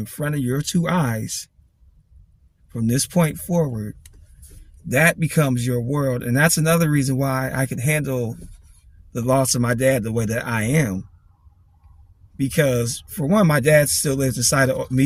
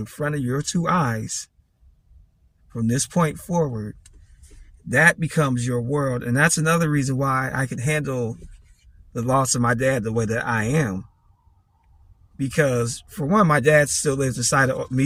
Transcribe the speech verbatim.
in front of your two eyes, from this point forward, that becomes your world. And that's another reason why I can handle the loss of my dad the way that I am. Because, for one, my dad still lives inside of me.